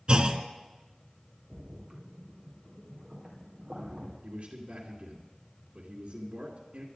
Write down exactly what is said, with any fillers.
He was back again, but he was embarked in